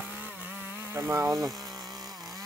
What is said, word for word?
Sama ano.